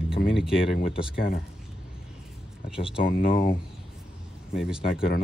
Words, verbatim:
communicating with the scanner. I just don't know. Maybe it's not good enough.